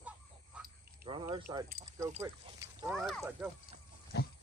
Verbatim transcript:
Go on the other side. Go quick. Go on the other side. Go.